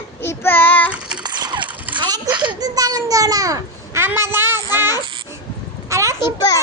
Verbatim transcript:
இப்போ அழகு சுத்து தரங்கணும். ஆமாதான் இப்போ